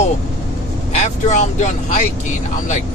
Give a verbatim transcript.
After I'm done hiking, I'm like,